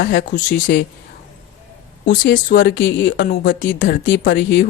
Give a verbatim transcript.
है खुशी से, उसे स्वर्ग की अनुभूति धरती पर ही